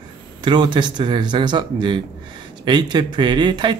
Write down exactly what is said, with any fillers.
들어오 테스트에서 이제 에이티에프엘이 타이틀